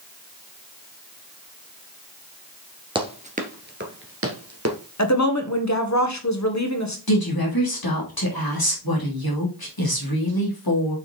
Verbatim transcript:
At the moment when Gavroche was relieving us... Did you ever stop to ask what a yoke is really for?